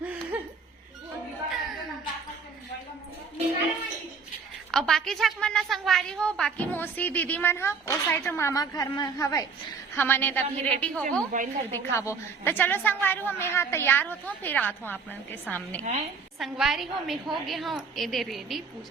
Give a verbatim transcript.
और बाकी झक मन ना संगवारी हो, बाकी मौसी दीदी मन हा ओ साइड मामा घर में हवे, हमने तभी रेडी हो वो फिर दिखावो। तो चलो संगवारी हो, मैं यहाँ तैयार होता हूँ, फिर आत हूँ आप के सामने। संगवारी हो मैं हो गए हूँ एदे रेडी, पूजा